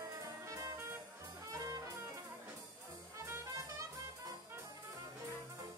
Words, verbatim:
(no speech)